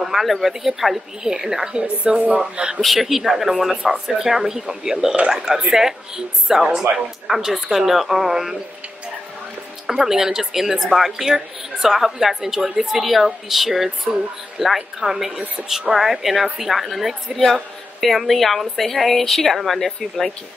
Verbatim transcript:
My little brother, he'll probably be heading out here soon. I'm sure he's not gonna want to talk to the camera. He's gonna be a little like upset. So I'm just gonna um I'm probably gonna just end this vlog here. So I hope you guys enjoyed this video. Be sure to like, comment, and subscribe, and I'll see y'all in the next video. Family, y'all want to say hey? She got on my nephew blanket.